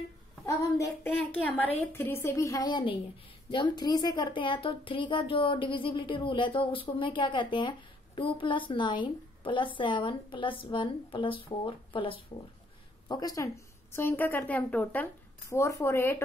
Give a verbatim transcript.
अब हम देखते हैं कि हमारा ये थ्री से भी है या नहीं है। जब हम थ्री से करते हैं तो थ्री का जो डिविजिबिलिटी रूल है तो उसको में क्या कहते हैं, two plus nine plus seven plus one plus four plus four. Okay student, सो इनका करते हैं हम टोटल, फोर फोर एट